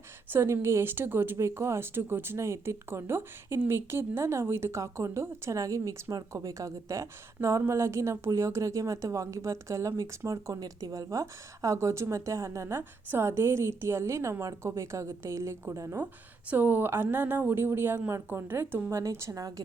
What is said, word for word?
So ನಿಮಗೆ ಎಷ್ಟು ಗೊಜ್ಜು ಬೇಕೋ ಅಷ್ಟು ಗೊಜ್ಜನ್ನ ಎತ್ತಿಟ್ಕೊಂಡು ಇನ್ನು ಮಿಕ್ಕಿದ್ದನ್ನ ನಾವು ಇದಕ್ಕೆ ಹಾಕ್ಕೊಂಡು ಚೆನ್ನಾಗಿ ಮಿಕ್ಸ್ ಮಾಡ್ಕೋಬೇಕಾಗುತ್ತೆ. ನಾರ್ಮಲಾಗಿ ನಾವು ಪುಳಿಯೋಗರೆಗೆ ಮತ್ತು ವಾಂಗಿಭಾತ್ಗೆಲ್ಲ ಮಿಕ್ಸ್ ಮಾಡ್ಕೊಂಡಿರ್ತೀವಲ್ವ ಆ ಗೊಜ್ಜು ಮತ್ತು ಅನ್ನನ, ಸೊ ಅದೇ ರೀತಿಯಲ್ಲಿ ನಾವು ಮಾಡ್ಕೋಬೇಕಾಗುತ್ತೆ ಇಲ್ಲಿ ಕೂಡ. ಸೊ ಅನ್ನನ ಉಡಿ ಉಡಿಯಾಗಿ ಮಾಡಿಕೊಂಡ್ರೆ ತುಂಬಾ ಚೆನ್ನಾಗಿರುತ್ತೆ.